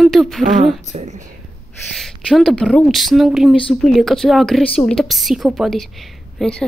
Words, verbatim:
ჩონდა ბრო ჩონდა ბრო უცნაური მეზობელია კაცო და აგრესიული და ფსიქოპატი